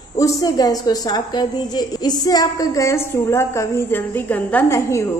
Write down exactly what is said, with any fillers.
उससे गैस को साफ कर दीजिए। इससे आपका गैस चूल्हा कभी जल्दी गंदा नहीं होगा।